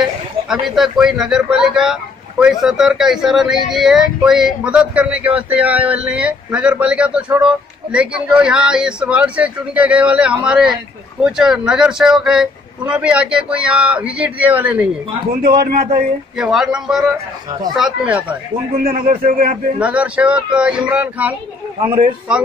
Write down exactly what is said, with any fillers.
अभी तक कोई नगर पालिका कोई सतर्क का इशारा नहीं दिए है, कोई मदद करने के वास्ते यहाँ आए वाले नहीं है। नगर पालिका तो छोड़ो, लेकिन जो यहाँ इस वार्ड से चुन के गए वाले हमारे कुछ नगर सेवक है, उन्होंने भी आके कोई यहाँ विजिट दिए वाले नहीं है। कौन से वार्ड में आता है ये? ये वार्ड नंबर सात में आता है। कौन कौन से नगर सेवक है यहाँ पे? नगर सेवक इमरान खान, कांग्रेस।